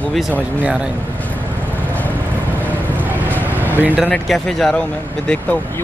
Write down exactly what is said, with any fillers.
वो भी समझ में नहीं आ रहा है इनको। अभी इंटरनेट कैफ़े जा रहा हूँ मैं, मैं देखता हूँ।